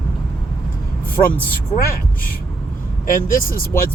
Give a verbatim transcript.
from scratch. And this is what's